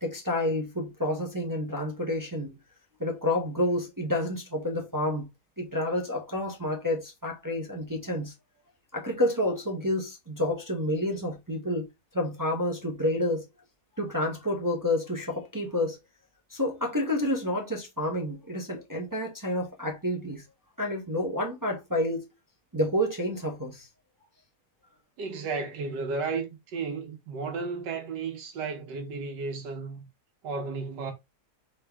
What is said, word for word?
textile, food processing, and transportation. When a crop grows, it doesn't stop in the farm. It travels across markets, factories, and kitchens. Agriculture also gives jobs to millions of people, from farmers to traders to transport workers to shopkeepers. So, agriculture is not just farming, it is an entire chain of activities. And if no one part fails, the whole chain suffers. Exactly, brother. I think modern techniques like drip irrigation, organic farming,